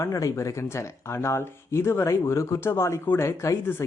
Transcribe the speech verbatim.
நடைபெறுகின்றன. ஆனால் இதுவரை ஒரு குற்றவாளி கூட கைது செய்ய